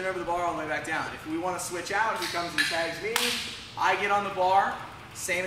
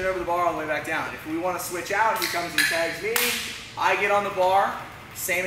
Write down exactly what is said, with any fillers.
over the bar all the way back down. If we want to switch out, he comes and tags me. I get on the bar, same